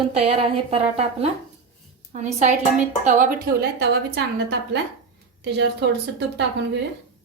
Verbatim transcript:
तयार आहे पराठा आपला. आणि साईडला मी तवा बी ठेवलाय. तवा बी चांगला तापलाय. त्याच्यावर थोडंसं तूप टाकून घेऊया.